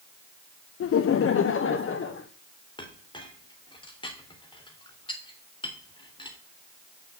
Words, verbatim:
(no speech)